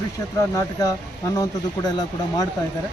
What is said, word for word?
ಶ್ರೀ ಕ್ಷೇತ್ರ ನಾಟಕ ಅನ್ನುವಂಥದ್ದು ಕೂಡ ಎಲ್ಲ ಕೂಡ ಮಾಡ್ತಾ ಇದ್ದಾರೆ.